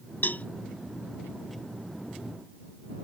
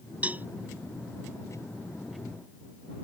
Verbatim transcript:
(no speech)